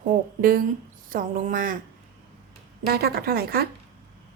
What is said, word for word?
หกดึงสองลงมาได้เท่ากับเท่าไหร่คะ